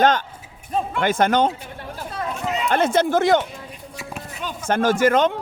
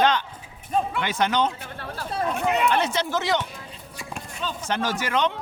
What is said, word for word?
Kay Sano. Alis dyan, Goryo. Sano Jerome.